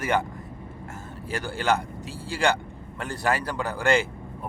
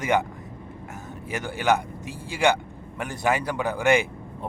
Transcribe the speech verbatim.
ఏదో ఇలా తీయగా మళ్ళీ సాయంత్రం పడ ఒరే